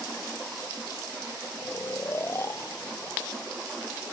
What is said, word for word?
(no speech)